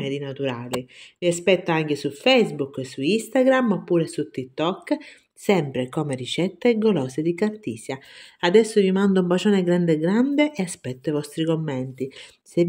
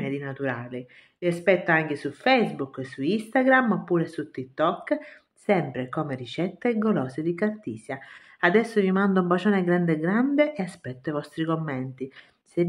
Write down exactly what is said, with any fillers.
di Naturale. Vi aspetto anche su Facebook, su Instagram oppure su TikTok, sempre come ricette golose di Cartisia. Adesso vi mando un bacione grande grande e aspetto i vostri commenti. Se